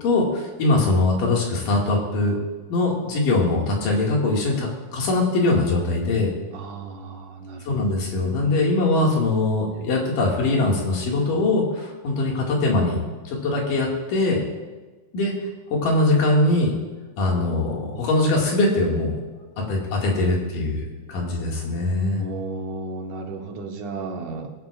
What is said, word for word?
と、今その新しくスタートアップの事業の立ち上げがこう一緒にた重なっているような状態で、ああ、なるそうなんほど。ですよ。なんで、今はその、やってたフリーランスの仕事をほんとに片手間にちょっとだけやって、で、他の時間に、あの、他の時間全てをもう、あて当ててるっていう感じですね。おお、なるほど。じゃあ